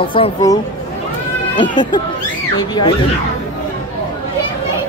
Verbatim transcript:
From food. Maybe I did.